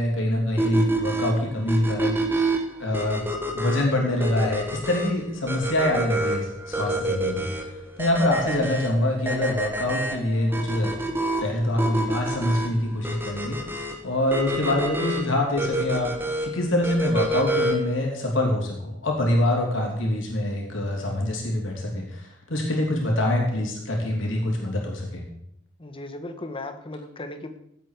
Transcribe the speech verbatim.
कहीं ना कहीं वर्कआउट की कमी के कारण वजन बढ़ने लगा है, इस तरह की समस्याएं आने लगी है स्वास्थ्य के लिए। मैं यहाँ पर आपसे जानना चाहूँगा कि अगर वर्कआउट के लिए कुछ पहले तो आप इलाज समझने की कोशिश करेंगे और उसके बाद अगर कोई सुझाव दे सकें आप कि किस तरह से मैं वर्कआउट करने में सफल हो सकूँ और परिवार और काम के बीच में एक सामंजस्य भी बैठ सके, तो इसके लिए कुछ बताएं प्लीज़ ताकि मेरी कुछ मदद हो सके। जी, जी, बिल्कुल, मैं आपकी मदद करने की